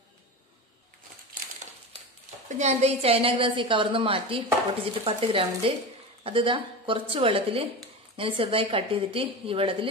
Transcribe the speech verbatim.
അപ്പൊ ഞാനിത് ഈ ചൈന ഗ്രാസ് ഈ കവർന്ന് മാറ്റി പൊട്ടിച്ചിട്ട് പത്ത് ഗ്രാമിന്റെ അത് ഇതാ കുറച്ച് വെള്ളത്തിൽ ഇങ്ങനെ ചെറുതായി കട്ട് ചെയ്തിട്ട് ഈ വെള്ളത്തിൽ